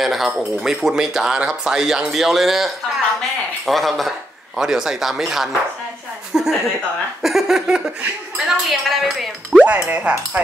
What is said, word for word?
นะครับโอ้โหไม่พูดไม่จานะครับใส่อย่างเดียวเลยนะทำตามแม่อ๋อทำตามอ๋อเดี๋ยวใส่ตามไม่ทันใช่ใช่ใส่เลยต่อนะไม่ต้องเลี้ยงก็ได้ไม่เป็นใส่เลยค่ะ